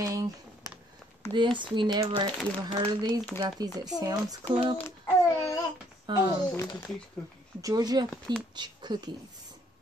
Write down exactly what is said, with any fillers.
This, we never even heard of these. We got these at Sam's Club. Um, Georgia Peach Cookies. Georgia Peach Cookies.